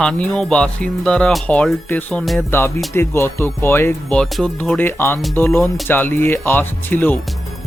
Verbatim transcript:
স্থানীয় বাসিন্দারা হল স্টেশনের দাবিতে গত কয়েক বছর ধরে আন্দোলন চালিয়ে আসছিল।